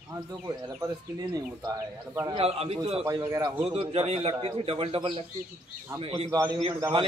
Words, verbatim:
हाँ देखो हेल्पर इसके लिए नहीं होता है, हेल्पर अभी तो सफाई वगैरह हो तो जब लगती थी डबल डबल लगती थी, हमें गाड़ियों में डबल